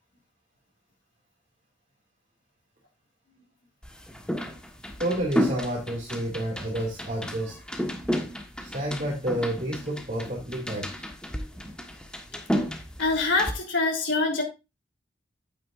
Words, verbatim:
Totally, some artists do it and others are just sad, but uh, these look perfectly fine. I'll have to trust your judgment.